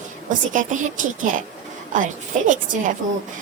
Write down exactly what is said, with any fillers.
उसे कहते हैं ठीक है, और फिलिक्स जो है वो